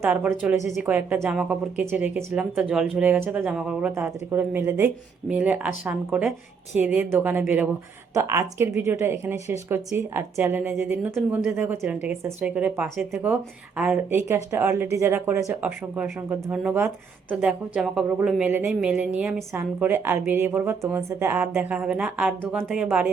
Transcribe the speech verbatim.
তারপরে চলে এসেছি, কয়েকটা জামা কাপড় কেচে রেখেছিলাম, তো জল ঝরে গেছে, তো জামা কাপড়গুলো তাড়াতাড়ি করে মেলে দেই, মেলে আর স্নান করে খেয়ে দিয়ে দোকানে বেরোবো। তো আজকের ভিডিওটা এখানে শেষ করছি। আর চ্যানেলে যদি নতুন বন্ধু থাকো চ্যানেলটাকে সাবস্ক্রাইব করে পাশে থেকো। আর এই কাজটা অলরেডি যারা করেছে অসংখ্য অসংখ্য ধন্যবাদ। তো দেখো জামা কাপড়গুলো মেলে নেই, মেলে নিয়ে আমি স্নান করে আর বেরিয়ে পড়বো। তোমার সাথে আর দেখা হবে না। আর দোকান থেকে বাড়ি